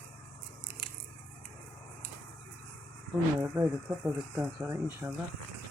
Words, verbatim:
Bunları böyle topladıktan sonra inşallah